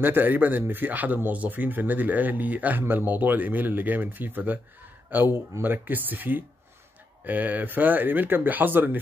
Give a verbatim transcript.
تقريبا ان في احد الموظفين في النادي الاهلي اهمل موضوع الايميل اللي جاي من فيفا ده او مركزش فيه. فالايميل كان بيحذر ان